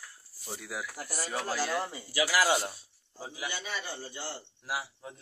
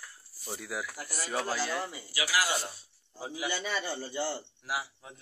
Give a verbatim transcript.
और इधर शिवा भाई है जगना रहलो बदला ना रहलो जग ना